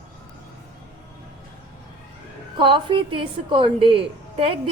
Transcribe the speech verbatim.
Coffee తీసుకోండి. Take